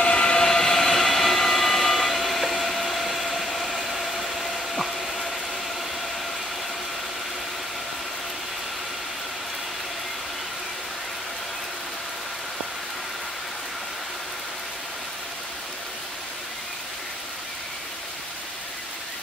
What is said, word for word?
(no speech)